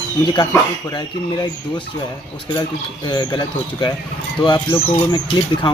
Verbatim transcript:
मुझे काफ़ी दुख हो रहा है कि मेरा एक दोस्त जो है उसके साथ कुछ गलत हो चुका है। तो आप लोग को वो मैं क्लिप दिखाऊँ